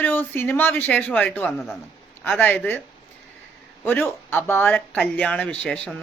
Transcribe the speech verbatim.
ഒരു സിനിമാ വിശേഷമായിട്ട് വന്നതാണ്. അതായത് ഒരു അപാര കല്യാണ വിശേഷം